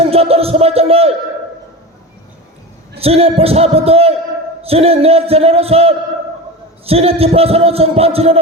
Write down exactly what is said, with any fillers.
যতটা সময়টা নয় চীনের পেশা বদল চীনের নেক্সট জেনারেশন চীনের তীব্র সমস্যা বাঞ্ছিত